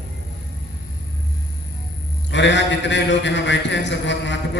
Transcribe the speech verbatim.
और यहाँ जितने लोग यहाँ बैठे हैं सब बहुत महत्वपूर्ण